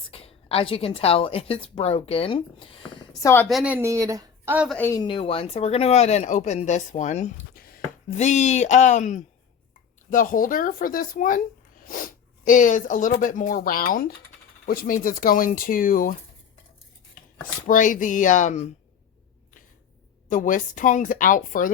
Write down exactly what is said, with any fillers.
As you can tell, it is broken. So I've been in need of a new one. So we're going to go ahead and open this one. The, um, the holder for this one is a little bit more round, which means it's going to spray the, um, the whisk tongs out further.